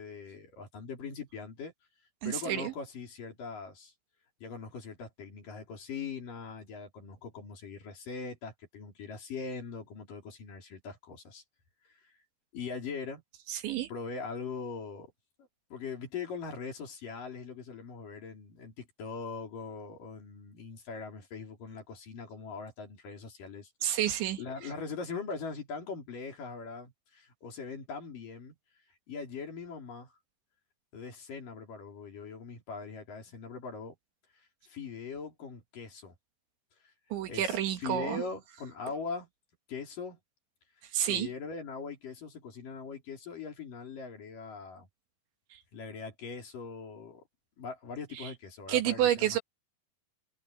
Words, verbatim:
de bastante principiante, ¿En pero serio? conozco así ciertas, ya conozco ciertas técnicas de cocina, ya conozco cómo seguir recetas, qué tengo que ir haciendo, cómo tengo que cocinar ciertas cosas. Y ayer Sí. probé algo, porque viste que con las redes sociales, lo que solemos ver en, en TikTok o, o en Instagram, en Facebook, con la cocina, como ahora está en redes sociales, Sí, sí. la- las recetas siempre me parecen así tan complejas, ¿verdad? O se ven tan bien. Y ayer mi mamá de cena preparó, porque yo vivo con mis padres y acá de cena preparó fideo con queso. Uy, qué Es rico. fideo con agua, queso, se Sí. hierve en agua y queso, se cocina en agua y queso y al final le agrega, le agrega queso, va- varios tipos de queso, ¿Qué ¿verdad? Para tipo que de sea queso? más.